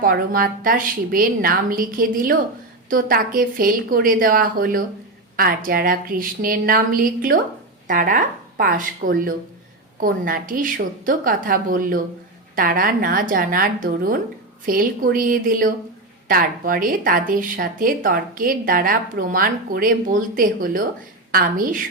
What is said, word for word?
পরমাত্মা শিবের নাম লিখে দিল তো তাকে ফেল করে দেওয়া হলো, আর যারা কৃষ্ণের নাম লিখল তারা পাশ করল। কন্যাটি সত্য কথা বলল, তারা না জানার দরুন ফেল করিয়ে দিল। তারপরে তাদের সাথে তর্কের দ্বারা প্রমাণ করে বলতে হলো আমি